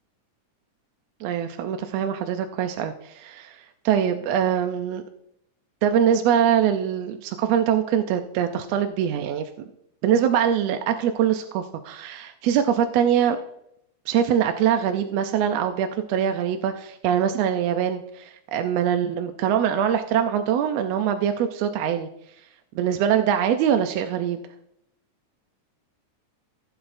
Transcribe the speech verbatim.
أيوه ف متفهمة حضرتك كويس أوي. طيب آمم، ده بالنسبة للثقافة اللي أنت ممكن ت ت تختلط بيها يعني ف بالنسبة بقى لأكل كل ثقافة، في ثقافات تانية شايف إن أكلها غريب مثلًا أو بياكلوا بطريقة غريبة؟ يعني مثلًا اليابان آآ من ال كنوع من أنواع الاحترام عندهم إن هُم بياكلوا بصوت عالي، بالنسبة لك ده عادي والّا شيء غريب؟